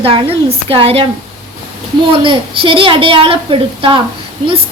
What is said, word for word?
ാണ് നിസ്കാരം. മൂന്ന് ശരി അടയാളപ്പെടുത്താം.